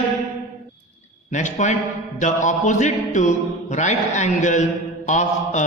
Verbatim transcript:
Next point, the opposite to right angle of a